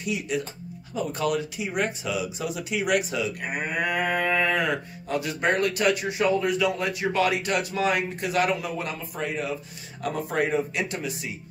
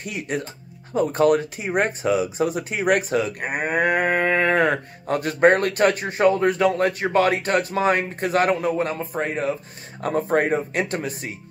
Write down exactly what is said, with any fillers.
T, how about we call it a T-Rex hug? So it's a T-Rex hug. I'll just barely touch your shoulders. Don't let your body touch mine because I don't know what I'm afraid of. I'm afraid of intimacy.